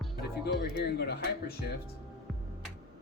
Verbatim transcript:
But if you go over here and go to Hypershift,